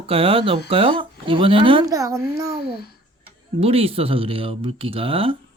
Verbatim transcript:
넣어볼까요? 넣어볼까요? 이번에는 안 돼, 안 나와. 물이 있어서 그래요. 물기가.